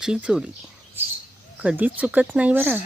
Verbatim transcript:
आजची जोडी कधीच चुकत नाही बरं.